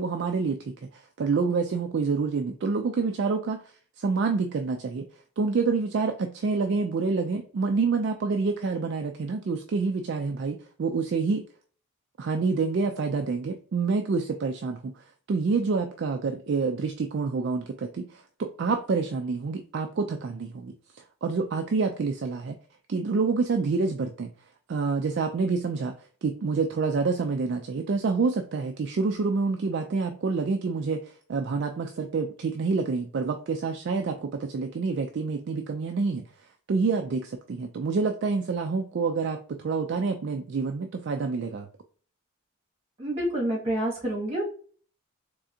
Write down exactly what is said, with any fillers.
वो हमारे लिए ठीक है, पर लोग वैसे हों कोई ज़रूरी नहीं। तो लोगों के विचारों का सम्मान भी करना चाहिए। तो उनके अगर विचार अच्छे लगें, बुरे लगें, मन ही मन आप अगर ये ख़्याल बनाए रखें ना कि उसके ही विचार हैं भाई, वो उसे ही हानि देंगे या फ़ायदा देंगे, मैं क्यों इससे परेशान हूँ? तो ये जो आपका अगर ए, दृष्टिकोण होगा उनके प्रति, तो आप परेशान नहीं होंगी, आपको थकान नहीं होगी। और जो आखिरी आपके लिए सलाह है कि लोगों के साथ धीरज बरतें। अ, जैसा आपने भी समझा कि मुझे थोड़ा ज़्यादा समय देना चाहिए, तो ऐसा हो सकता है कि शुरू-शुरू में उनकी बातें आपको लगे कि मुझे अ, भावनात्मक स्तर पे ठीक नहीं लग रही, पर वक़्त के साथ शायद आपको पता चले कि नहीं, व्यक्ति में इतनी भी कमियाँ नहीं हैं। तो ये आप देख सकती हैं। तो मुझे लगता है इन सलाहों को अगर आप थोड़ा उतारें अपने जीवन में तो फ़ायदा मिलेगा आपको। बिल्कुल, मैं प्रयास करूँगी।